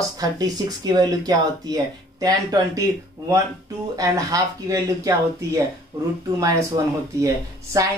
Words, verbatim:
Thirty six की value क्या होती है, ten twenty one two and half की वैल्यू क्या होती है, रूट टू माइनस वन होती है। साइन